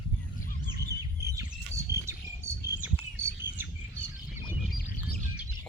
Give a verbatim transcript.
(no speech)